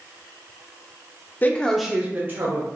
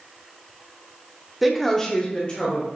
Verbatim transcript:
Think how she has been troubled.